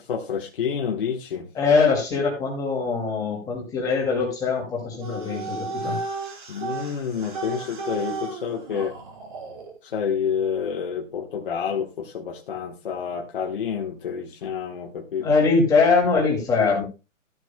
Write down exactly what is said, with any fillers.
Fa freschino, dici? Eh, la sera quando, quando ti rechi dall'oceano porta sempre vento, capito? Mm, ma penso te, io pensavo che, sai, eh, il Portogallo fosse abbastanza caliente, diciamo, capito? È l'interno e l'inferno.